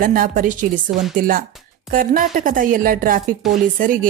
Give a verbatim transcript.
ಪರಿಶೀಲಿಸುವಂತಿಲ್ಲ. ಕರ್ನಾಟಕದ ಎಲ್ಲ ಟ್ರಾಫಿಕ್ ಪೊಲೀಸರಿಗೆ